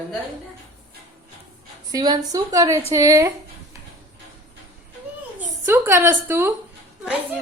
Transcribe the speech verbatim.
શિવાંશ શું કરે છે? શું કરસ તું?